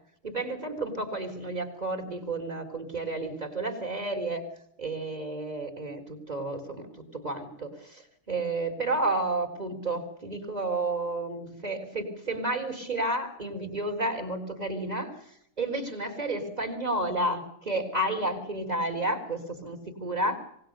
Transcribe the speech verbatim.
Dipende sempre un po' quali sono gli accordi con, con chi ha realizzato la serie e, e tutto, insomma, tutto quanto. Eh, però, appunto, ti dico, se, se- se mai uscirà, Invidiosa è molto carina. E invece una serie spagnola che hai anche in Italia, questo sono sicura,